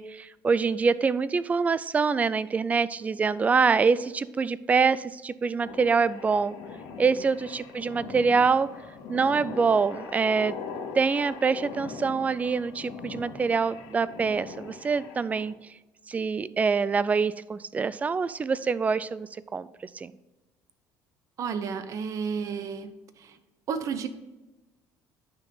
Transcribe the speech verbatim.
hoje em dia tem muita informação, né, na internet dizendo: "Ah, esse tipo de peça, esse tipo de material é bom, esse outro tipo de material não é bom". Eh, tenha preste atenção ali no tipo de material da peça. Você também se eh, leva isso em consideração ou se você gosta, você compra, assim? Olha, eh, outro dia